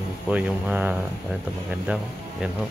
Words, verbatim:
po yung mga uh, maganda. Yan ho.